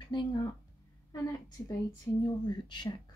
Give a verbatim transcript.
opening up and activating your root chakra.